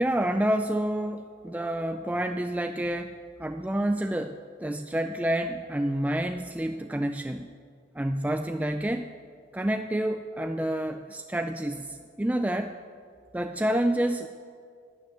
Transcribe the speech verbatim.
Yeah, and also the point is like a advanced the straight line and mind sleep connection, and first thing like a connective and uh, strategies. You know that the challenges